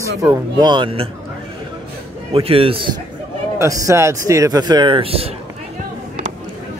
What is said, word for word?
for one, which is a sad state of affairs.